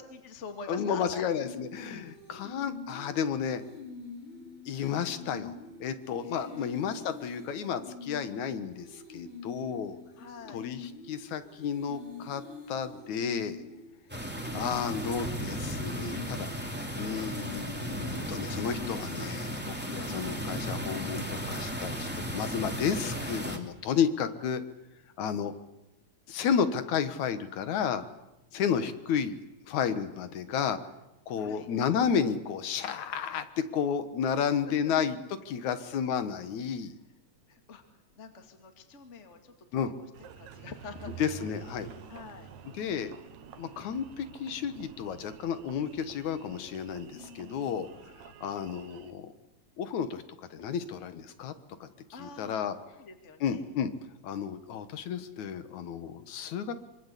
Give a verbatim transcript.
聞いててそう思いました。もう間違いないですね。かんあでもねいましたよ。えっとまあ、まあいましたというか今付き合いないんですけど、はい、取引先の方であのですねただうんとねその人がね僕がその会社訪問とかしたりしてまずまあデスクがもうとにかくあの背の高いファイルから背の低いファイルまでがこう斜めにこうシャーってこう並んでないと気が済まない。なんかその几帳面をちょっと投稿してる感じが、うん、ですね。はい。はい、で、まあ、完璧主義とは若干趣が違うかもしれないんですけど、あのオフの時とかで何しておられるんですかとかって聞いたら、うんうんあのあ私ですねあの数学